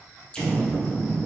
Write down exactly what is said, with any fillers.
(no speech)